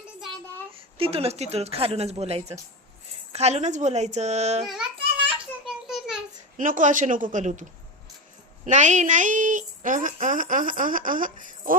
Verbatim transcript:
तिथूनच तिथूनच खालूनच बोलायचं, खालूनच बोलायचं. नको असे नको करू तू. नाही नाही. अह अह अह अह अह.